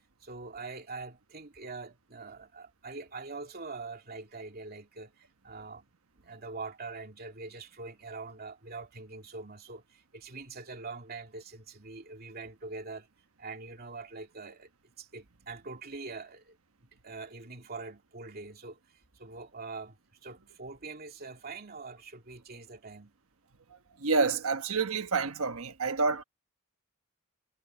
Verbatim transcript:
So I, I think yeah, uh, I I also uh, like the idea like uh, uh, the water and ju- we are just flowing around uh, without thinking so much. So it's been such a long time that since we we went together, and you know what, like uh, it's it I'm totally uh, uh, evening for a pool day. So so uh, so four p m is uh, fine, or should we change the time? Yes, absolutely fine for me. I thought